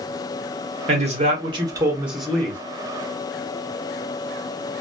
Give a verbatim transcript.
And is that what you've told Missus Lee?